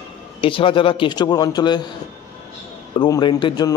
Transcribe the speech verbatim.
এছাড়া যারা কেষ্টপুর অঞ্চলে রুম রেন্টের জন্য